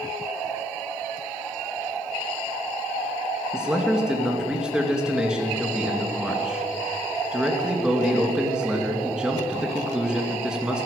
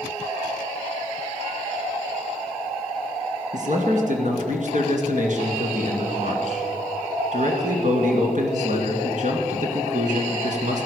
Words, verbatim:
His letters did not reach their destination until the end of March. Directly Bodhi opened his letter, he jumped to the conclusion that this must